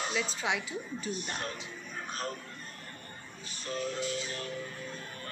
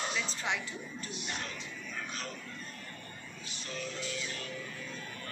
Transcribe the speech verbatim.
Let's try to do that.